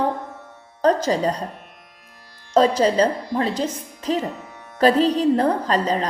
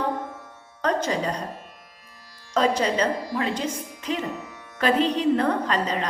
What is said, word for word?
अचलः. अचल म्हणजे स्थिर, कधीही न हलणारा.